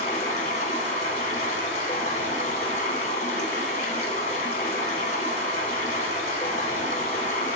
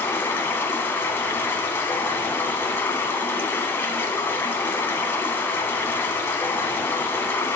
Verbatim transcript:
(no speech)